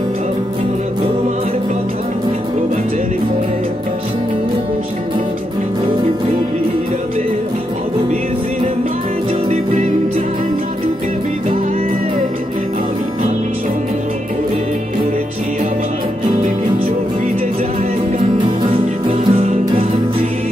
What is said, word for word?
(no speech)